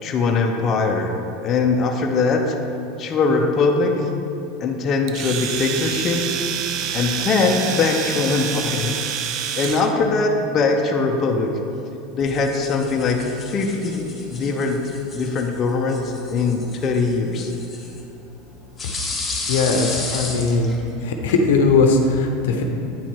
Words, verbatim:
to an empire, and after that to a republic, and then to a dictatorship, and then back to an empire, and after that back to a republic. They had something like fifty different different governments in thirty years. Yes, I mean, it was different.